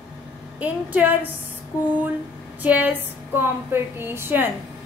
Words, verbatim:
Inter-school chess competition.